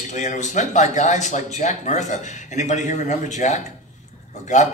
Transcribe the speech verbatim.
And it was led by guys like Jack Murtha. Anybody here remember Jack? Well, God